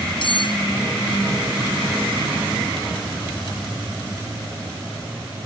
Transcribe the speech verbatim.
(no speech)